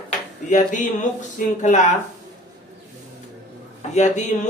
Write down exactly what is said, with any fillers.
यदि मुख श्रृंखला यदि